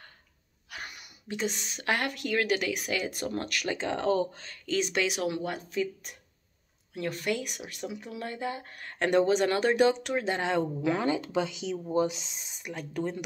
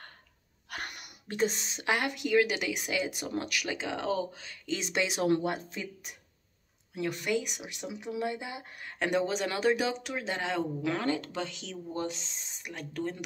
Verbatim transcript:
I don't know, because I have heard that they say it so much like, a, oh, it's based on what fit on your face or something like that. And there was another doctor that I wanted, but he was like doing